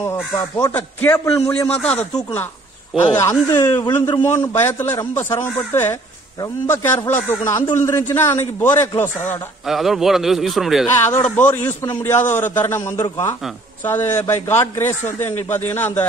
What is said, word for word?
போட்ட கேபிள் மூலியமா தான் அதை தூக்கலாம். அந்த விழுந்துருமோன்னு பயத்துல ரொம்ப சிரமப்பட்டு ரொம்ப கேர்ஃபுல்லா தூக்கணும். அந்த விழுந்துருந்துச்சுன்னா அன்னைக்கு போரே க்ளோஸ். அதோட அதோட போர் யூஸ் பண்ண முடியாது. அதோட போர் யூஸ் பண்ண முடியாத ஒரு தருணம் வந்திருக்கும். அது பை காட் கிரேஸ் வந்து எங்களுக்கு பாத்தீங்கன்னா அந்த